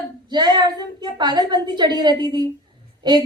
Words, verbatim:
जय अर्जुन की पागलपंती चढ़ी रहती थी। एक